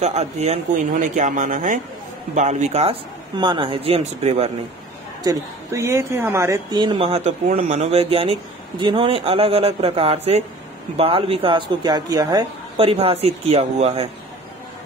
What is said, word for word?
का अध्ययन को इन्होंने क्या माना है, बाल विकास माना है, जेम्स ट्रेवर ने। चलिए, तो ये थे हमारे तीन महत्वपूर्ण मनोवैज्ञानिक जिन्होंने अलग अलग प्रकार से बाल विकास को क्या किया है, परिभाषित किया हुआ है।